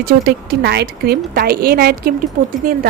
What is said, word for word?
যেহেতু একটি night cream, তাই এই নাইট ক্রিমটি প্রতিদিন